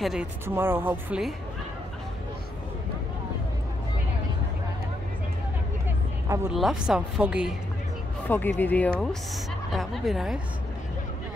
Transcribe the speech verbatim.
Get it tomorrow, hopefully. I would love some foggy, foggy videos. That would be nice.